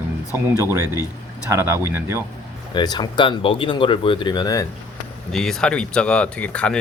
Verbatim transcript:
음, 성공적으로 애들이 자라나고 있는데요. 네, 잠깐 먹이는 거를 보여드리면은 이 사료 입자가 되게 간을